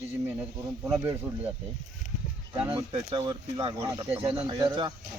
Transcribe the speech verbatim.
जी मेहनत करून पुन्हा बेड सोडली जाते. त्यानंतर त्याच्यावरती लागवड त्याच्यानंतर